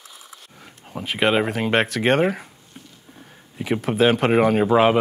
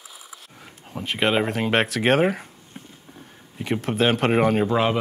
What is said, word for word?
Once you got everything back together, you can put, then put it on your Bravo